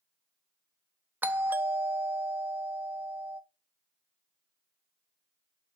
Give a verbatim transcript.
(no speech)